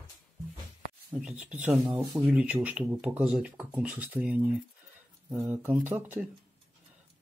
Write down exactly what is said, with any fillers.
Значит, специально увеличил, чтобы показать, в каком состоянии контакты.